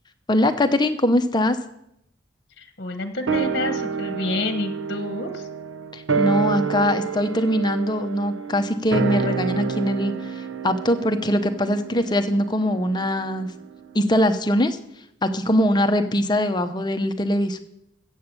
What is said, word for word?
Hola, Katherine, ¿cómo estás? Hola Antonella, súper bien. ¿Y tú? No, acá estoy terminando, no, casi que me regañan aquí en el apto porque lo que pasa es que le estoy haciendo como unas instalaciones, aquí como una repisa debajo del televisor.